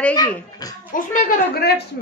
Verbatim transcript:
उसमें करो ग्रेप्स में।